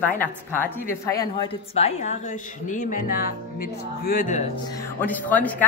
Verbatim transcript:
Weihnachtsparty. Wir feiern heute zwei Jahre Schneemänner mit Würde. Und ich freue mich ganz